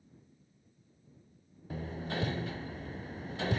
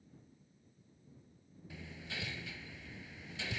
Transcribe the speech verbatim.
(no speech)